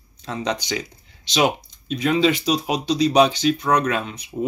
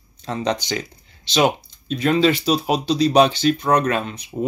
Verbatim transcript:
And that's it. So, if you understood how to debug C programs